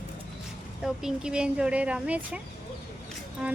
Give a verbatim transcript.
તો પિંકીબેન જોડે રમે છે.